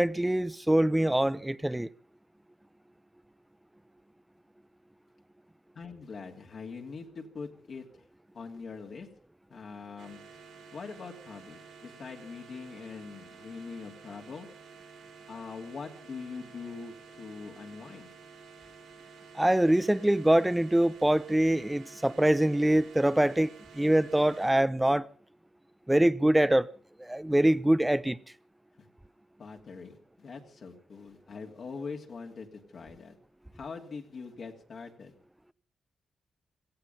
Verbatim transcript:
Definitely sold me on Italy. I'm glad. Uh, you need to put it on your list. Um, what about hobbies? Besides reading and dreaming of travel, uh, what do you do to unwind? I recently gotten into pottery. It's surprisingly therapeutic. Even thought I am not very good at it. Very good at it. Pottery. That's so cool. I've always wanted to try that. How did you get started?